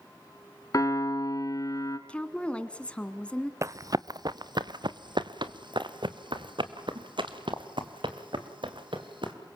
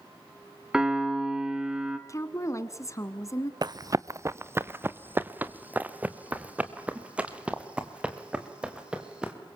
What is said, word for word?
Caldmore Lynx's home was in the...